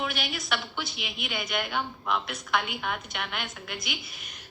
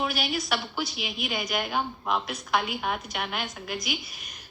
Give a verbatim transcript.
छोड़ जाएंगे, सब कुछ यहीं रह जाएगा, वापस खाली हाथ जाना है संगत जी।